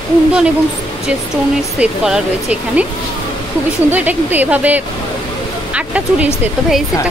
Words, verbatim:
কুন্দন এবং যে স্টোনের সেট করা রয়েছে এখানে, খুবই সুন্দর। এটা কিন্তু এভাবে আটটা চুড়ির সেট। তো ভাই এই সেটটা